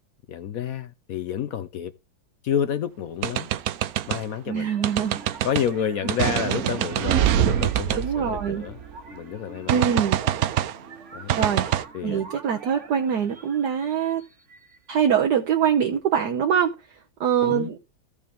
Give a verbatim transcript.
Nhận ra thì vẫn còn kịp, chưa tới lúc muộn lắm, may mắn cho mình. Có nhiều người nhận ra là lúc đã muộn rồi, lúc đó không nên Đúng sửa được rồi. nữa, mình rất là may mắn. Ừm. Đấy, Rồi, thì, thì à chắc là thói quen này nó cũng đã thay đổi được cái quan điểm của bạn, đúng hông? Ờ Ừm.